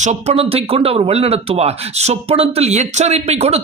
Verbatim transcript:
சொப்பனத்தை கொண்டு அவர் வழிநடத்துவார். சொப்பனத்தில் எச்சரிப்பை கொடுத்து